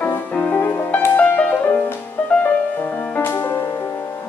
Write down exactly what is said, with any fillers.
(no speech)